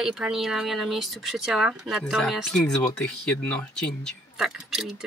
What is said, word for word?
i pani nam je na miejscu przycięła. Natomiast... Za pięć złotych jedno cięcie. Tak, czyli